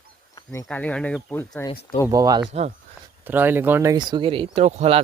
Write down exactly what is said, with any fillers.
अनि काली गण्डकी पुल चाहिँ यस्तो बवाल छ तर अहिले गण्डकी सुकेर यत्रो खोला